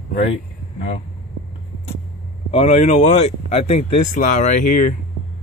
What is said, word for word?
right? No. Oh no, you know what? I think this slot right here